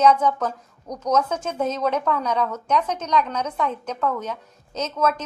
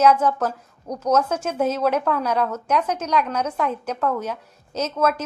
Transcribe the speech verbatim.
आज आपण उपवासाचे दही वडे पाहणार आहोत। त्यासाठी लागणारे साहित्य पाहूया। एक वाटी